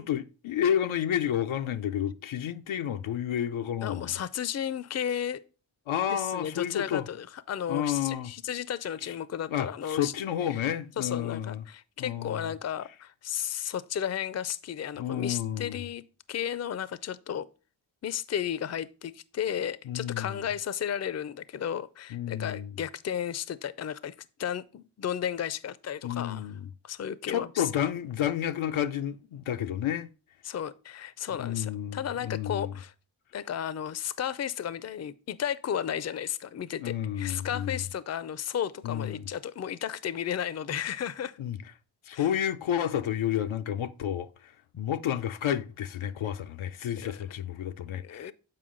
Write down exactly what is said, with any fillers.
ょっと映画のイメージがわかんないんだけど、鬼人っていうのはどういう映画かあ、もうな。殺人系ですああ、ね。そういうどちらかとこと。いうと、あの、羊、あ羊たちの沈黙だったら、あ、あ、の、しそっちの方ね。そううそう、なんか、ん。結構なんあか、そっちら辺が好きで、あの、あ、うこうミステん。リー系の、なんかちょっと、ミステリーが入ってきて、うちょっと考えん。させられるんだけど、うなんかん。逆転してたり、あなんか、だん、どんでん返しがあったりとうか、ん。そういう系ちょっとは好き。残、残虐な感じだけどね。そう、そううなんですよ。ただん。なんうかこん。う、なんかあの、スカーフェイスとかみたいに痛くはないじゃないですか、見てうて。スカーフェイスん。とかあの、ソーとかまで行っちゃううん。と、もう痛くて見れないので。うん。そういう怖さというよりはなんかもっと、もっとなんか深いですね、怖さがね。羊たちの沈黙だとね。